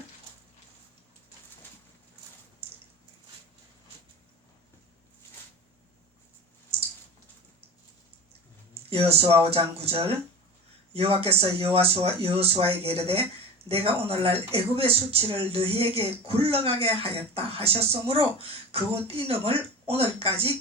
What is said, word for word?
여호수아 오 장 구 절 여호와께서 여호수아, 여호수아에게 이르되 내가 오늘날 애굽의 수치를 너희에게 굴러가게 하였다 하셨으므로 그곳 이름을 오늘까지